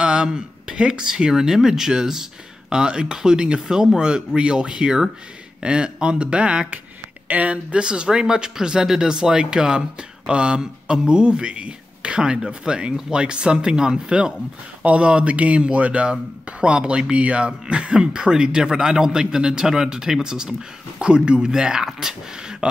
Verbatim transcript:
um, pics here and images, uh, including a film reel here uh, on the back. And this is very much presented as like um, um, a movie kind of thing, like something on film. Although the game would um, probably be uh, pretty different. I don't think the Nintendo Entertainment System could do that.